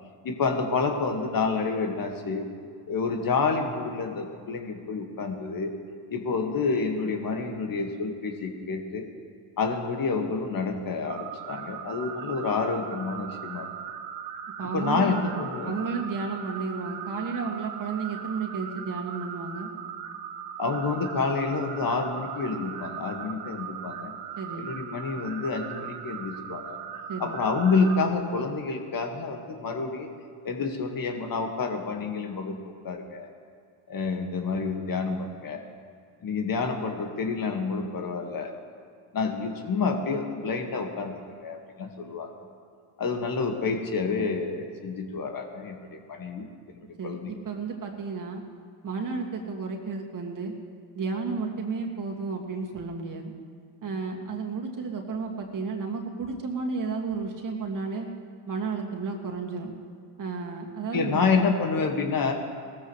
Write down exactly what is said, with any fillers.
இப்ப அந்த பழக்கம் வந்து நாளடைவுல என்னாச்சு, ஒரு ஜாலி மூடுல அந்த பிள்ளைங்க போய் உட்கார்ந்தது. இப்போ வந்து என்னுடைய மனைவியினுடைய சொல் பேச்சை கேட்டு, அதன்படி அவங்களும் நடக்க ஆரம்பிச்சுட்டாங்க. அது ஒரு நல்ல ஒரு ஆரோக்கியமான விஷயமா இருக்கு. இப்ப இப்ப நான் அவங்களும் என்ன பண்ணுவேன் அவங்களும் தியானம் பண்ணிருவாங்க. காலையில அவங்கலாம் குழந்தைங்க எத்தன மணிக்கு எந்திரிச்சு தியானம் பண்ணுவாங்க? அவங்க வந்து காலையில வந்து ஆறு மணிக்கு எழுந்திருப்பாங்க. ஆறு மணிக்கு தான் எந்திரிப்பாங்க. சரி, என்னுடைய மனைவி வந்து ஐந்து மணிக்கு எந்திரிச்சுருவாங்க. சரி. அப்புறம் அவங்களுக்காக, குழந்தைகளுக்காக வந்து மறுபடியும் எந்திரிச்ச உடனே, "ஏம்மா நான் உட்கார்றேன்ப்பா, நீங்களும் என் பக்கத்துல உட்காருங்க. அ இந்த மாரி வந்து தியானம் பண்ணுங்க. நீங்க தியானம் பண்றது தெரியலனாலும் கூட பரவால்ல. நான் இ சும்மா அப்படியே வந்து பிளைண்டா உட்கார்ந்துக்கங்க." அப்படின்லாம் சொல்லுவாங்க. அது ஒரு நல்ல ஒரு பயிற்சியாவே செஞ்சுட்டு வராங்க என்னுடைய மனைவி, என்னுடைய சரி. குழந்தைங்க. இப்ப வந்து பார்த்தீங்கன்னா, மன அழுத்தத்த குறைக்கிறதுக்கு வந்து தியானம் மட்டுமே போதும் அப்படின்னு சொல்ல முடியாது. அ அத முடிச்சதுக்கு அப்புறமா பார்த்தீங்கன்னா, நமக்கு புடிச்சமான ஏதாவது ஒரு விஷயம் பண்ணாலே மன அழுத்தம்லாம் குறைஞ்சிரும். அ இல்ல அதாவது நான் என்ன பண்ணுவேன் அப்படின்னா